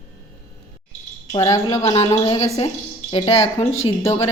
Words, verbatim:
বড়াগুলো বানানো হয়ে গেছে, এটা এখন সিদ্ধ করে